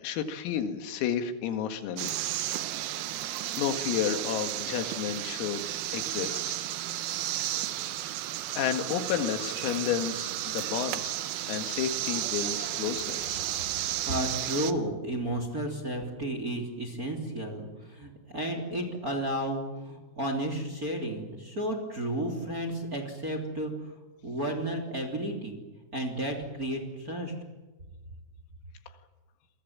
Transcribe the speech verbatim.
should feel safe emotionally. No fear of judgment should exist. And openness strengthens the bonds and safety builds closeness. Uh, true emotional safety is essential and it allows honest sharing. So true friends accept vulnerability and that create trust.